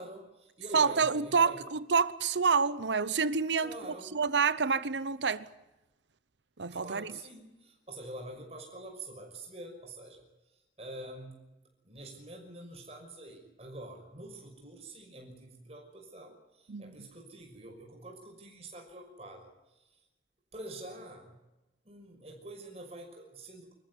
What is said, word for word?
Falta o toque, o toque pessoal, não é? O sentimento que uma pessoa dá que a máquina não tem. Vai faltar Claro que isso. sim. Ou seja, leva aquilo para a escola, a pessoa vai perceber. Ou seja, hum, neste momento ainda não estamos aí. Agora, no futuro, sim, é motivo de preocupação. É por isso que eu digo, eu, eu concordo contigo em estar preocupado. Para já, hum, a coisa ainda vai sendo